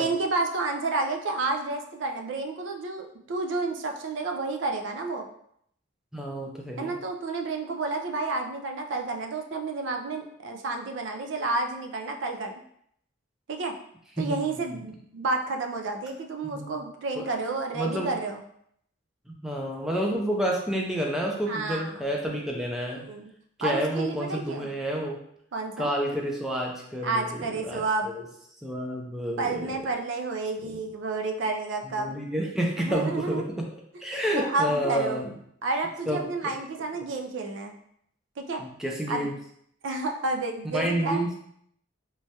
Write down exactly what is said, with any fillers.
Brain के पास तो answer आ गया कि आज रेस्ट करना। ब्रेन को तो जो तू जो इंस्ट्रक्शन देगा वही करेगा ना वो, हाँ वो तो है ना। तो तूने ब्रेन को बोला कि भाई आज नहीं करना कल करना है, तो उसने अपने दिमाग में शांति बना ली, चल आज नहीं करना कल करना, ठीक है। तो यहीं से बात खत्म हो जाती है कि तुम उसको ट्रेन कर रहे हो, रेडी मतलब कर रहे हो। हाँ मतलब उसको प्रोक्रास्टिनेट नहीं करना है, उसको जब है तभी कर लेना है। क्या है वो, कौन से दुहे है वो, काल करे सो आज करे, आज करे सो अब, पल में परलय होएगी, भोरे करेगा कब अब करो। और अब तुझे अपने माइंड के साथ गेम खेलना है, ठीक है। कैसे गेम? अब देख माइंड गेम